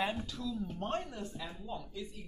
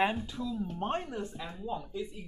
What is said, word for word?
m two minus m one is